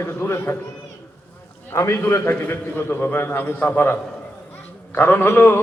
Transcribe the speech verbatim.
দূরে থাকি, আমি দূরে থাকি ব্যক্তিগতভাবে, আমি সাফারা। কারণ হলো